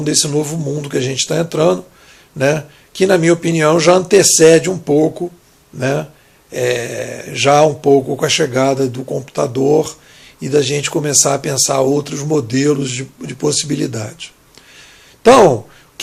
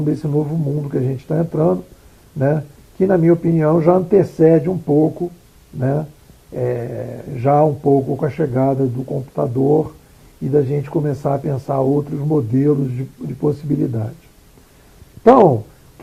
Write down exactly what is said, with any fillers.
desse novo mundo que a gente está entrando, né, que, na minha opinião, já antecede um pouco, né, é, já um pouco com a chegada do computador e da gente começar a pensar outros modelos de, de possibilidade. Então,